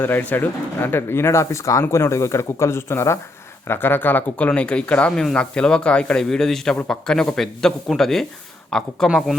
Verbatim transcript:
Right side అంటే ఈనాడు ఆఫీస్కి ఆనుకొని ఉంటుంది. ఇక్కడ కుక్కలు చూస్తున్నారా, రకరకాల కుక్కలు ఉన్నాయి. ఇక్కడ ఇక్కడ మేము నాకు తెలియక ఇక్కడ వీడియో తీసేటప్పుడు పక్కనే ఒక పెద్ద కుక్క ఉంటుంది. ఆ కుక్క మాకు